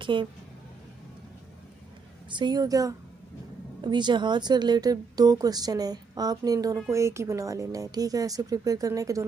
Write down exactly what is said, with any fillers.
देखें, सही हो गया। अभी जहाज से रिलेटेड दो क्वेश्चन है, आपने इन दोनों को एक ही बना लेना है, ठीक है। ऐसे प्रिपेयर करना है कि दोनों